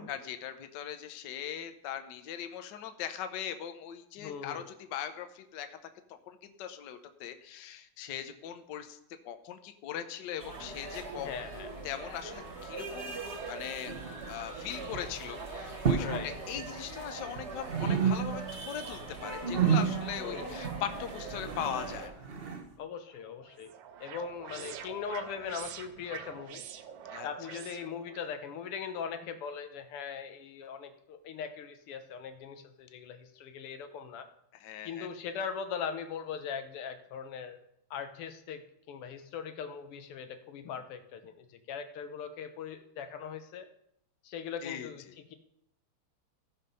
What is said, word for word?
আর যেটার ভিতরে যে সে তার নিজের ইমোশনও দেখাবে এবং ওই যে হুম, হুম। কারো যদি বায়োগ্রাফি লেখা থাকে তখন কিন্তু আসলে ওটাতে সে যে কোন পরিস্থিতিতে কখন কি করেছিল এবং সে যে ক হ্যাঁ, হ্যাঁ। তেমন আসলে কিরকম মানে আ ফিল করেছিল ওই সময়টা। রাইট। এই জিনিসটা না সে অনেকভাবে অনেক ভালোভাবে ধরে তুলতে পারে। যেগুলো আসলে ওই পাঠ্যপুস্তকে পাওয়া যায় না। অবশ্যই, অবশ্যই। এবং মানে 'Kingdom of Heaven' আমার খুবই প্রিয় একটা মুভি। আপনি আচ্ছা। যদি এই মুভিটা দেখেন, মুভিটা কিন্তু অনেকে বলে যে হ্যাঁ, এই অনেক inaccuracy আছে, অনেক জিনিস আছে যেগুলো historically এরকম না। হ্যাঁ, কিন্তু হ্যাঁ। সেটার বদলে আমি বলব যে এক যে এক ধরনের artistic কিংবা historical মুভি হিসেবে এটা খুবই পারফেক্ট একটা জিনিস। যে ক্যারেক্টার গুলোকে পরি দেখানো হইছে, সেগুলো জি, কিন্তু জি। ঠিকই